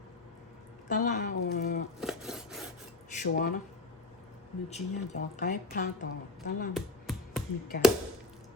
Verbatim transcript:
Tá lá uma chua nó. Nó chỉ nhỏ cái pha tỏ. Tá lá. Mì cả.